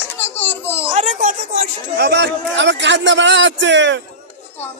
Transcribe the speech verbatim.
আরে কত কষ্ট, আবার আবার কান্না মারা যাচ্ছে।